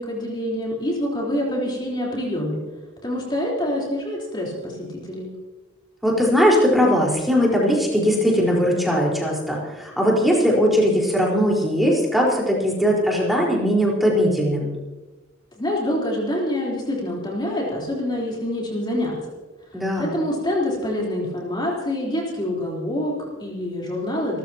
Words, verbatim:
к отделениям и звуковые оповещения о приеме, потому что это снижает стресс у посетителей. Вот ты знаешь, ты права, схемы и таблички действительно выручают часто. А вот если очереди все равно есть, как все-таки сделать ожидание менее утомительным? Ты знаешь, долгое ожидание действительно утомляет, особенно если нечем заняться. Да. Поэтому стенды с полезной информацией, детский уголок или журналы